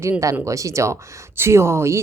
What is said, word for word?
드린다는 것이죠. 주여 이